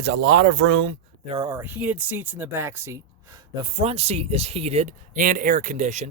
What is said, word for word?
There's a lot of room. There are heated seats in the back seat. The front seat is heated and air conditioned.